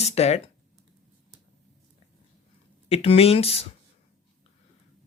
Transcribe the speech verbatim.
instead it means